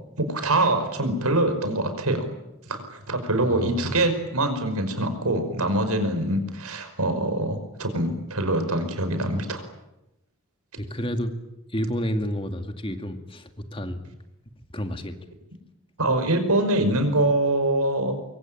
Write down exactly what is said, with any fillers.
뭐 다 좀 별로였던 것 같아요. 다 별로고 이 두 아. 개만 좀 괜찮았고 나머지는 어 조금 별로였던 기억이 납니다. 네 그래도 일본에 있는 것보다는 솔직히 좀 못한 그런 맛이겠죠. 어 일본에 있는 거